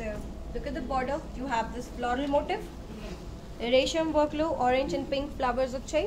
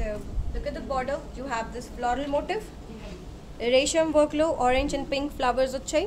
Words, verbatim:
Look at the border. You have this floral motif. Resham work lo, orange and pink flowers వచ్చాయి.